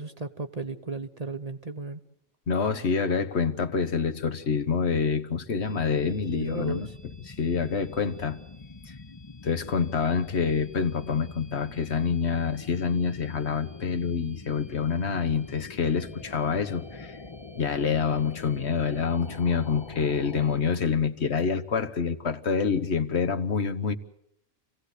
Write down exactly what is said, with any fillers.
esta pa' película, literalmente, weón. No, sí, haga de cuenta, pues el exorcismo de, ¿cómo es que se llama? De Emily, Emily o no me Rose. acuerdo. Sí, haga de cuenta. Entonces contaban que, pues mi papá me contaba que esa niña, sí, esa niña se jalaba el pelo y se volvía una nada, y entonces que él escuchaba eso, ya le daba mucho miedo, a él le daba mucho miedo como que el demonio se le metiera ahí al cuarto, y el cuarto de él siempre era muy, muy